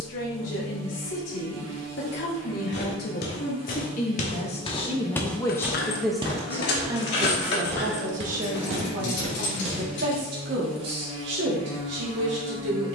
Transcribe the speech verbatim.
stranger in the city, accompany her to the points of interest she may wish to visit, and takes an effort to show her quite the best goods should she wish to do